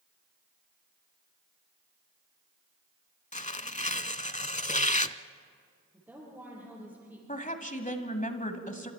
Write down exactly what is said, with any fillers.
Though Warren held his peace. Perhaps she then remembered a certain